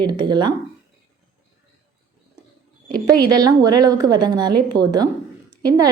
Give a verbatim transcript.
எடுத்துக்கலாம். இப்போ இதெல்லாம் ஓரளவுக்கு வதங்கினாலே போதும். இந்த